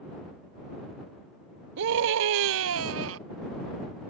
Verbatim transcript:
(no speech)